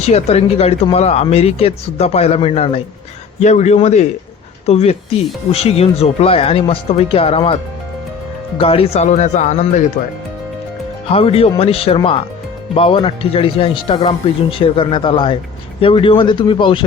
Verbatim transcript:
अशी अतरंगी गाडी तुम्हाला अमेरिकेत सुद्धा पाहायला मिळणार नाही। या व्हिडिओमध्ये तो व्यक्ती उशी घेऊन झोपलाय आणि मस्तपैकी आरामात गाडी चालवण्याचा आनंद घेतोय। हा व्हिडिओ मनीष शर्मा बावन अठ्ठेचाळीस या इंस्टाग्राम पेजवरून शेअर करण्यात आला आहे। या व्हिडिओमध्ये तुम्ही पाहू शकता